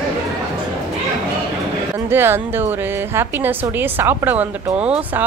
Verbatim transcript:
வந்து அந்த ஒரு ஹாப்பினஸோடயே சாப்பிட வந்துட்டோம்.